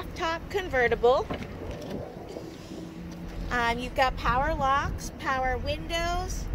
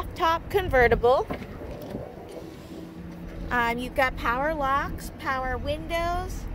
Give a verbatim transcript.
Top convertible. Um, you've got power locks, power windows,